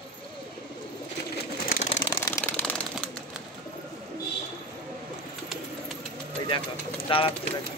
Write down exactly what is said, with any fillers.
ওই দেখো দাওয়াত ছিল